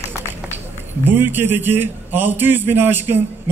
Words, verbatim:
Bu ülkedeki altı yüz bin aşkın